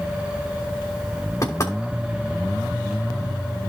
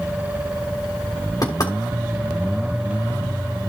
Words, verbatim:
(no speech)